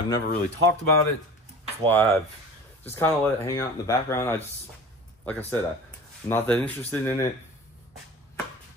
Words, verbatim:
I've never really talked about it. That's why I've just kind of let it hang out in the background. I just, like I said, I, I'm not that interested in it.